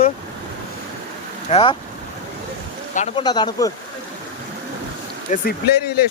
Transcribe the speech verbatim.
തണുപ്പുണ്ടോ? തണുപ്പ് zip line ഇല്ലേ?